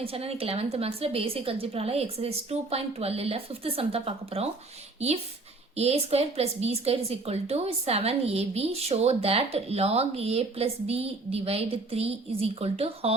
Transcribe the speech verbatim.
இன்னைக்கு eleventh mathsல basic algebraல exercise two point twelve ல fifth sum தான் பார்க்க போறோம். If a square plus b square is equal to seven a b, show that log a plus b divide three is equal to half